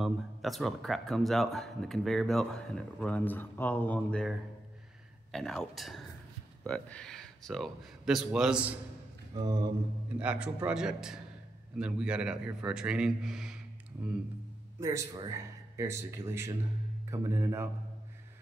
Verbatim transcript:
Um, that's where all the crap comes out in the conveyor belt, and it runs all along there and out. But so this was um, an actual project, and then we got it out here for our training. Um, there's for air circulation coming in and out.